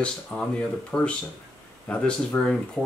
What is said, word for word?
on the other person. Now this is very important.